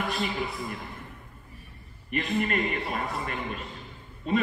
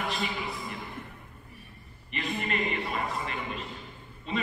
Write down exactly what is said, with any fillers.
당신이 그렇습니다. 예수님에 의해서 완성되는 것이죠. 오늘